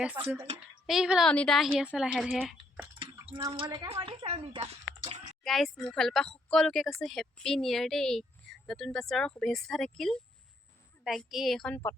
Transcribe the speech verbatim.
আছো এইফালে অনিতা আহি আছে লাহে লাহে গাইজ মোৰ ফালৰ পৰা সকলোকে কৈছোঁ হেপ্পী নিউ ইয়েৰ দেই নতুন বছৰৰ শুভেচ্ছা থাকিল বাকী এখন